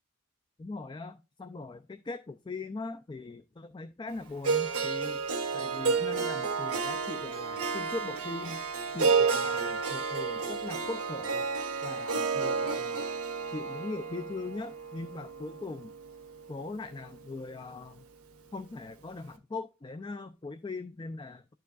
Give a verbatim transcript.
Đúng rồi á, xong rồi cái kết của phim á thì tôi thấy khá là buồn, thì tại vì ngân hàng thì đã chịu được là xuyên suốt bộ phim chịu là một người rất là khuất khổ và một người gọi là chịu những điều bi thương nhất, nhưng mà cuối cùng cố lại là người ờ, không thể có được hạnh phúc đến ờ, cuối phim, nên là